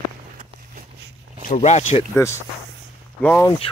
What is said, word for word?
to ratchet this long